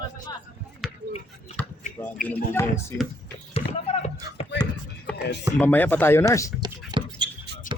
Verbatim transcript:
Grabe naman Messi. Mamaya pa tayo, nurse.